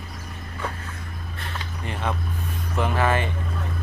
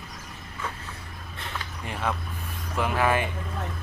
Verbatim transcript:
นี่ครับเฟืองท้าย